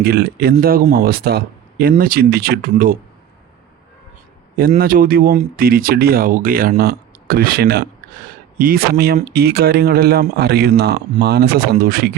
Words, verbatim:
എങ്കിൽ എന്താകും അവസ്ഥ എന്ന് ചിന്തിച്ചിട്ടുണ്ടോ എന്ന ചോദ്യവും തിരിച്ചടിയാവുകയാണ് കൃഷിന്. ഈ സമയം ഈ കാര്യങ്ങളെല്ലാം അറിയുന്ന മാനസ സന്തോഷിക്കുന്നു.